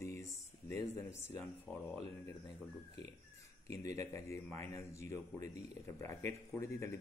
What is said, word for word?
is less than epsilon for all n greater than equal to k কিন্তু এটাকে যদি minus zero করে দিই, এটা ব্র্যাকেট করে দিই, তাহলে